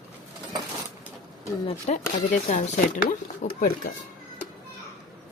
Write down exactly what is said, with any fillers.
എന്നിട്ട് അതിലേക്ക് ആവശ്യമായിട്ടുള്ള ഉപ്പ് എടുക്കുക.